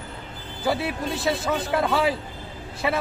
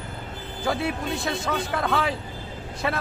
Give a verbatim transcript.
যদি পুলিশের সংস্কার হয়, সেনা